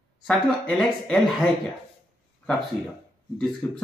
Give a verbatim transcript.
साथियों L x L है क्या? आप सीधा डिस्क्रिप्शन